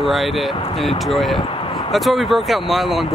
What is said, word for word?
ride it and enjoy it. That's why we broke out my longboard.